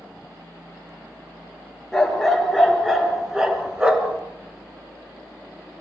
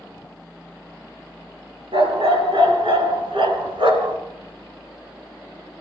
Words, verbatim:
(no speech)